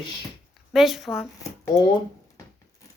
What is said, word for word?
beş puan. on.